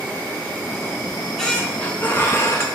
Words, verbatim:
(no speech)